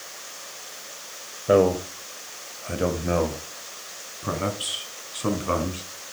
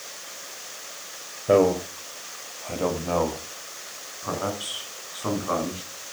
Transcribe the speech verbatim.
Oh, I don't know. Perhaps sometimes.